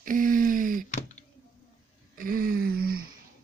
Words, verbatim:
Mm. Mm.